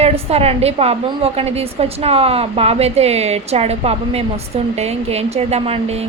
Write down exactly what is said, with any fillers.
ఏడుస్తారండి పాపం. ఒకరిని తీసుకొచ్చిన బాబు అయితే ఏడ్చాడు పాపం మేము వస్తుంటే. ఇంకేం చేద్దామండి.